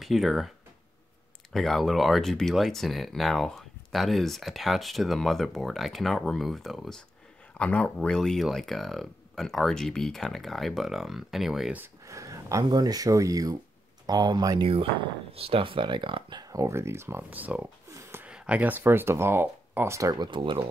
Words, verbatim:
computer, I got little R G B lights in it. Now, that is attached to the motherboard. I cannot remove those. I'm not really like a an R G B kind of guy, but um, anyways, I'm going to show you all my new stuff that I got over these months. So, I guess first of all, I'll start with the little